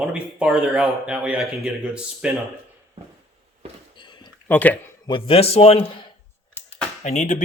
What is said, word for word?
I want to be farther out, that way I can get a good spin on it. Okay, with this one, I need to be